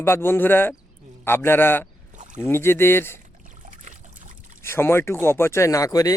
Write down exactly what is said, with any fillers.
ধন্যবাদ বন্ধুরা, আপনারা নিজেদের সময়টুকু অপচয় না করে